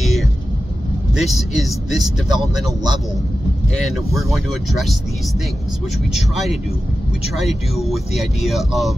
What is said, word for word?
this is this developmental level, and we're going to address these things, which we try to do. We try to do with the idea of